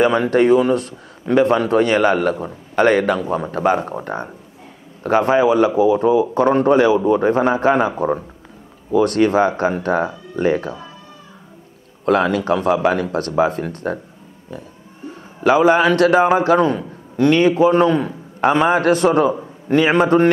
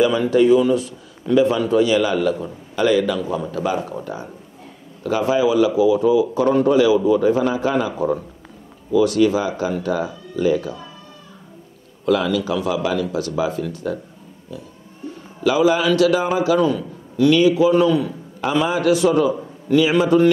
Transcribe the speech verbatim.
man ta Yunus mbe fanto nyela alla kono ala e danko am tabaraka wa taala ka fay walla ko woto koronto le o do to fana kana koron o sifa kanta leka wala nin kam fa banim pas ba finta lawla anta darakanu ni konum amate soto ni'matun